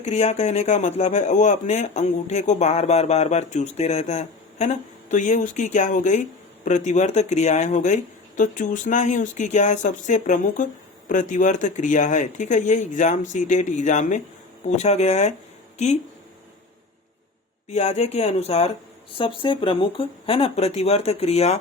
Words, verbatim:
क्रिया कहने का मतलब है वो अपने अंगूठे को बार बार बार बार चूसते रहता है, है ना। तो ये उसकी क्या हो गई, प्रतिवर्त क्रियाएं हो गई। तो चूसना ही उसकी क्या है, सबसे प्रमुख प्रतिवर्त क्रिया है। ठीक है, ये एग्जाम सीटेट एग्जाम में पूछा गया है कि पियाजे के अनुसार सबसे प्रमुख है ना प्रतिवर्त क्रिया